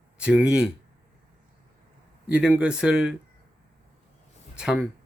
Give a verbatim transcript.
정의 이런 것을 참